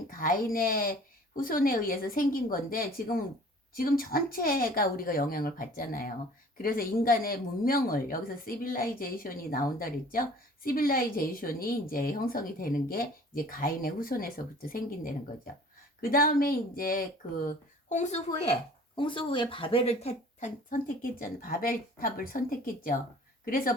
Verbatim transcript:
가인의 후손에 의해서 생긴 건데 지금 지금 전체가 우리가 영향을 받잖아요. 그래서 인간의 문명을 여기서 시빌라이제이션이 나온다 그랬죠. 시빌라이제이션이 이제 형성이 되는 게 이제 가인의 후손에서부터 생긴다는 거죠. 그 다음에 이제 그 홍수 후에 홍수 후에 바벨을 태, 타, 선택했잖아요. 바벨탑을 선택했죠. 그래서